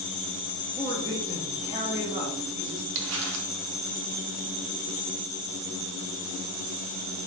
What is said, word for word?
Poor victim, carry him up.